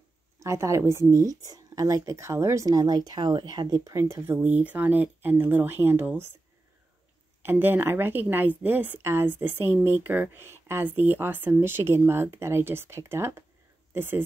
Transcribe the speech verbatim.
I thought it was neat. I liked the colors, and I liked how it had the print of the leaves on it and the little handles. And then I recognized this as the same maker as the awesome Michigan mug that I just picked up. This is